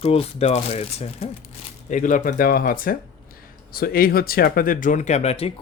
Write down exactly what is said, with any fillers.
Tools দেওয়া হয়েছে, হ্যাঁ এগুলো আপনার দেওয়া আছে। সো এই হচ্ছে আপনাদের ড্রোন ক্যামেরাটি।